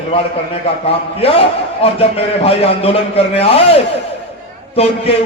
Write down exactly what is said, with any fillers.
खिलवाड़ करने का काम किया। और जब मेरे भाई आंदोलन करने आए तो उनके